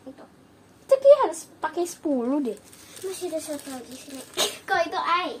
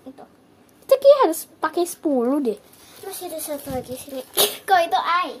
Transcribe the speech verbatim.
Itu. Itu kayak harus pakai sepuluh deh. Masih ada satu lagi sini. Kok itu ai?